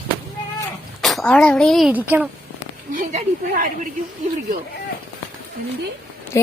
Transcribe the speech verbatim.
അവിടെ എവിടെയെങ്കിലും ഇരിക്കണം. ആര് പിടിക്കും? നീ പിടിക്കോ?